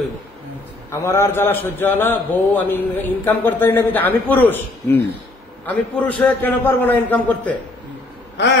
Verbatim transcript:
আমার আর জ্বালা সহ্য হয় না। বউ আমি ইনকাম করতে পারি না, আমি পুরুষ, আমি পুরুষ হয়ে কেন পারবো না ইনকাম করতে? হ্যাঁ,